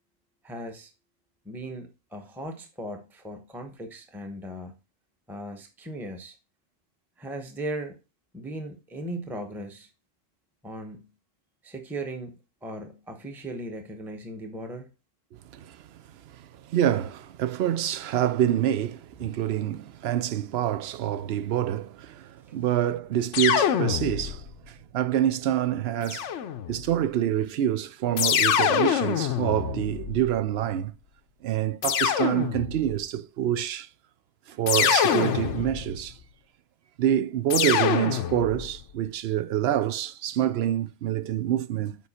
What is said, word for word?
has been a hotspot for conflicts and uh, uh, skirmishes. Has there been any progress on securing or officially recognizing the border? Yeah, efforts have been made, including fencing parts of the border, but disputes persist. Afghanistan has historically refused formal recognitions of the Duran Line, and Pakistan continues to push for security measures. The border remains porous, which uh, allows smuggling, militant movement,